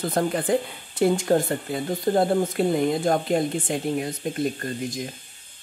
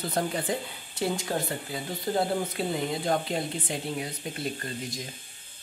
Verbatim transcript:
हम कैसे चेंज कर सकते हैं दोस्तों, ज़्यादा मुश्किल नहीं है। जो आपकी हल्की सेटिंग है उस पर क्लिक कर दीजिए।